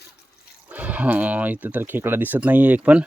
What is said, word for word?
हां इथं तर खेकडा दिसत नाही एक पण.